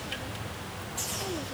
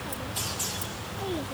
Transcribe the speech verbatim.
(no speech)